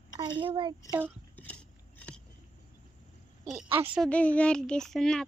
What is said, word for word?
आलं वाटतं असं घर दिसतं ना.